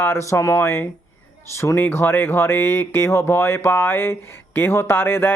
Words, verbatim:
আর সময় শুনি ঘরে ঘরে কেহ ভয় পায়, কেহ তারে দেয়